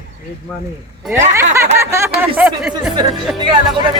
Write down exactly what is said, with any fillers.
Need money. Yeah! Tingala ko na